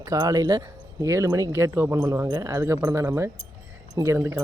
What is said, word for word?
காலையில் ஏழு மணிக்கு கேட் ஓப்பன் பண்ணுவாங்க. அதுக்கப்புறம் தான் நம்ம இங்கேருந்து கிளம்ப